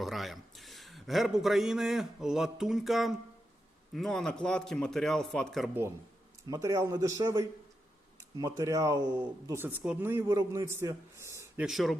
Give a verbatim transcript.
грає. Герб України, латунька, ну а накладки матеріал фат-карбон. Матеріал не дешевий, матеріал досить складний у виробництві. Якщо робити